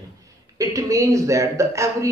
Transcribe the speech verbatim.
It means that the every